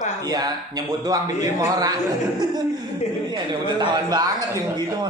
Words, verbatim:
Iya, nyebut doang dibeli orang. Ini ada udah tawan banget yang gitu.